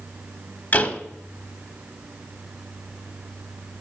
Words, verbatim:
(no speech)